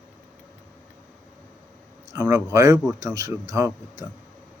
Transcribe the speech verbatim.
আমরা ভয়ও করতাম, শ্রদ্ধাও করতাম।